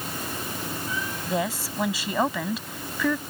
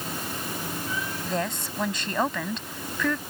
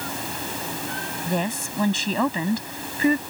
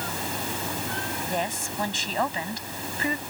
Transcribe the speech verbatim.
This, when she opened, proved